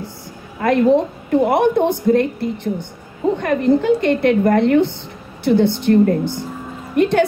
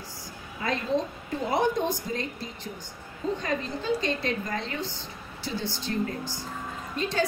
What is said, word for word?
I owe to all those great teachers who have inculcated values to the students. It has